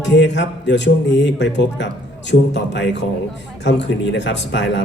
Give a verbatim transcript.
โอเคครับเดี๋ยวช่วงนี้ไปพบกับช่วงต่อไปของค่ำคืนนี้นะครับสปายลา